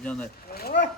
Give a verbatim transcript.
Canlar.